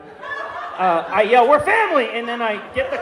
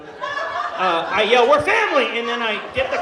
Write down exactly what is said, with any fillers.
Uh, I yell, we're family, and then I get the